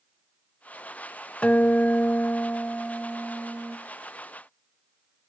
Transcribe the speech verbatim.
(no speech)